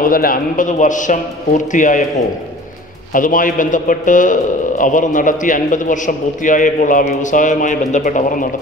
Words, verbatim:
അതുപോലെ അൻപത് വർഷം പൂർത്തിയായപ്പോൾ അതുമായി ബന്ധപ്പെട്ട് അവർ നടത്തി അൻപത് വർഷം പൂർത്തിയായപ്പോൾ ആ വ്യവസായവുമായി ബന്ധപ്പെട്ട് അവർ നടത്തി